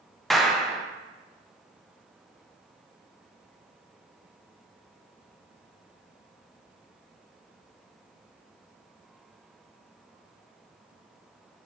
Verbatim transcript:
(no speech)